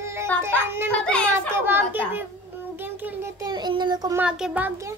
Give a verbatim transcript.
पापा पापा माँ के भाग गए, गेम खेल लेते हैं, इनने मेरे को माँ के भाग गया।